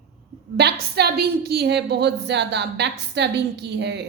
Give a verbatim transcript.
Backstabbing की है, बहुत ज़्यादा बैकस्टैबिंग की है।